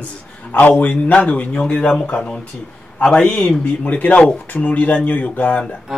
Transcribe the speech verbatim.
awo nange wenyongereramu kano nti abayimbi mulekerawo okutunulira nnyo Uganda